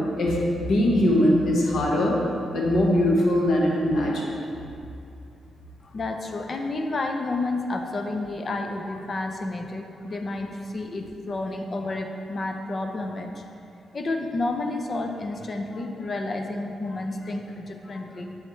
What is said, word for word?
if being human is harder but more beautiful than it imagined. That's true. And meanwhile, humans observing A I would be fascinated. They might see it frowning over a math problem which it would normally solve instantly, realizing humans think differently.